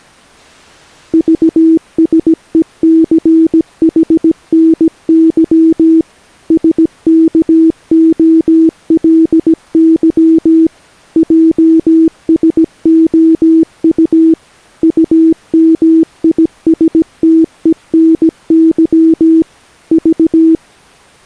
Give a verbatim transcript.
(no speech)